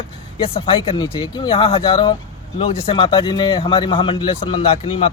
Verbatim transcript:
ये सफाई करनी चाहिए। क्यों यहाँ हजारों लोग, जैसे माता जी ने हमारी महामंडलेश्वर मंदाकिनी माता